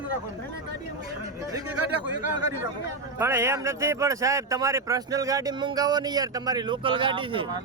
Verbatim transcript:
પણ એમ નથી, પણ સાહેબ તમારી પર્સનલ ગાડી મંગાવો ને યાર, તમારી લોકલ ગાડી છે.